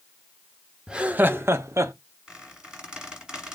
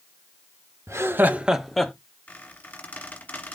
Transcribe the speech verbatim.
(no speech)